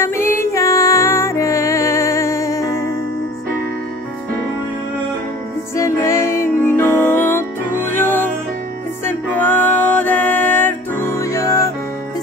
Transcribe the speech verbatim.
Es el reino tuyo, es el poder.